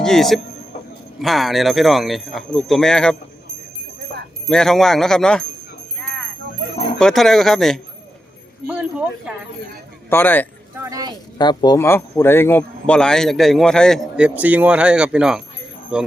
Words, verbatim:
ยี่สิบห้านี่แหละพี่น้องนี่อ่ะลูกตัวแม่ครับแม่ท้องว่างแล้วครับเนาะเปิดเท่าไหร่ก็ครับนี่หมื่นหกจ้ะต่อได้ต่อได้ครับผมเอาผู้ใดงบบ่หลายอยากได้งัวไทยเอฟซีงัวไทยครับพี่น้อง